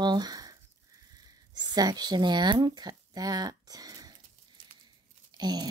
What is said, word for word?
section in, cut that, and